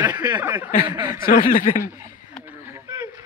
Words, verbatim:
सोडलं त्यांनी.